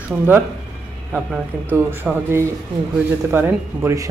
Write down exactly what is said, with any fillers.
সুন্দর, আপনারা কিন্তু সহজেই ঘুরে যেতে পারেন বরিশাল।